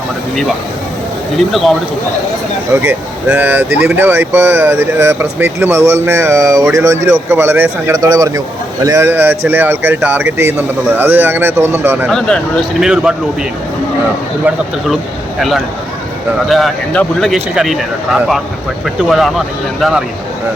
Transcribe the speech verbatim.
ദിലീപിന്റെ comedy super. Okay, ദിലീപിന്റെ ഇപ്പോൾ പ്രസ് മീറ്റിലും അതുപോലെ തന്നെ ഓഡിയോ ലോഞ്ചിലും ഒക്കെ വളരെ സങ്കടത്തോടെ പറഞ്ഞു വലിയ ചില ആൾക്കാർ ടാർഗറ്റ് ചെയ്യുന്നുണ്ടെന്നുള്ളത്. അത് അങ്ങനെ തോന്നുന്നുണ്ടോ? സിനിമയിൽ ഒരുപാട് ലോബി ചെയ്യുന്നു, ഒരുപാട് ശത്രുക്കളും എല്ലാം ഉണ്ട്. അത് എന്താ പുള്ളിയുടെ കേസിലേക്ക് അറിയില്ല, പെട്ടുപോയതാണോ അല്ലെങ്കിൽ എന്താണെന്ന് അറിയില്ല.